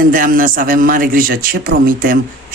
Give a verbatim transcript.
îndeamnă să avem mare grijă ce promitem